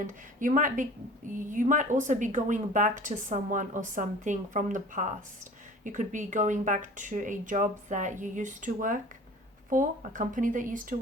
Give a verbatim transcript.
And you might be, you might also be going back to someone or something from the past. You could be going back to a job that you used to work for, a company that you used to work